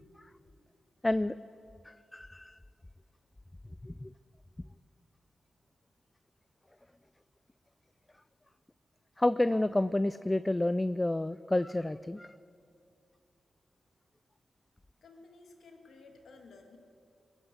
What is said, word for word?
And how can you know companies create a learning uh, culture? I think Companies can create a learning